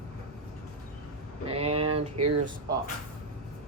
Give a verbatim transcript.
And here's off.